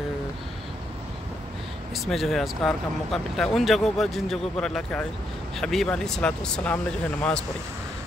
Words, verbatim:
इसमें जो है अज़कार का मौका मिलता है उन जगहों पर जिन जगहों पर अल्लाह के हबीब अलैहिस्सलातु वस्सलाम ने जो है नमाज़ पढ़ी।